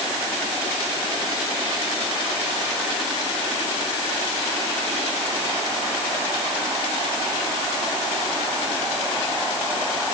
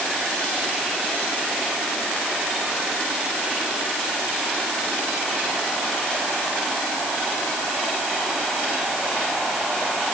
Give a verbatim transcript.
(no speech)